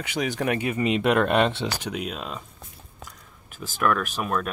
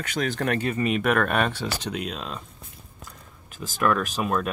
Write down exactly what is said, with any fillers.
Actually is going to give me better access to the uh, to the starter somewhere down